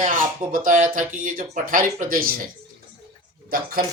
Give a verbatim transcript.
आपको बताया था कि ये जो पठारी प्रदेश है, दक्कन